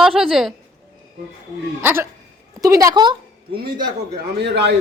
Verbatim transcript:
দশ হয়েছে একশো। তুমি দেখো তুমি দেখো আমি রাই